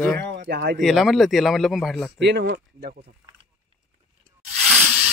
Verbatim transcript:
तेला मधलं तेला मधलं पण भारी लागतं.